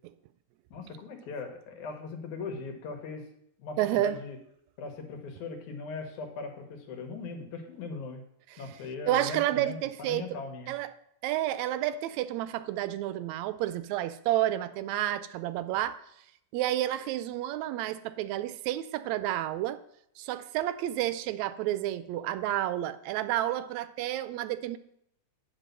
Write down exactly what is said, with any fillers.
Nossa, como é que é? Ela está fazendo pedagogia, porque ela fez uma faculdade uhum. para ser professora que não é só para professora. Eu não lembro, eu não lembro o nome. Nossa, aí eu acho que ela deve ter feito... Ela, é, ela deve ter feito uma faculdade normal, por exemplo, sei lá, história, matemática, blá, blá, blá. E aí ela fez um ano a mais para pegar licença para dar aula. Só que se ela quiser chegar, por exemplo, a dar aula, ela dá aula para até uma determinada